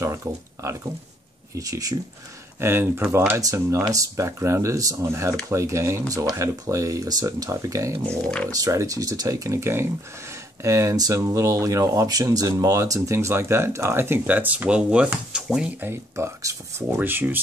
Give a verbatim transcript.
historical article, each issue, and provide some nice backgrounders on how to play games or how to play a certain type of game or strategies to take in a game, and some little, you know, options and mods and things like that. I think that's well worth twenty-eight bucks for four issues.